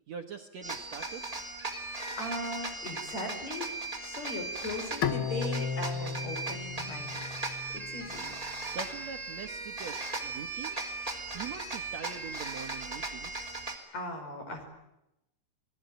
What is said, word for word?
You're just getting started? Uh, exactly. So you're closing the day and opening night. It's easy. Doesn't that mess with your routine? You must be tired in the morning meetings. Oh, uh,